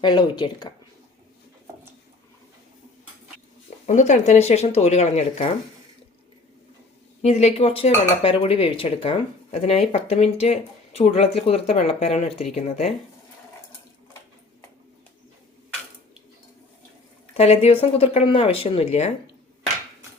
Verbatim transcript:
വെള്ളം ഊറ്റിയെടുക്കാം. ഒന്ന് തണുത്തതിന് ശേഷം തോല് കളഞ്ഞെടുക്കാം. ഇനി ഇതിലേക്ക് കുറച്ച് വെള്ളപ്പയർ കൂടി വേവിച്ചെടുക്കാം. അതിനായി പത്ത് മിനിറ്റ് ചൂടുവെള്ളത്തിൽ കുതിർത്ത വെള്ളപ്പയറാണ് എടുത്തിരിക്കുന്നത്. തലേ ദിവസം കുതിർക്കണം എന്ന് ആവശ്യമൊന്നുമില്ല.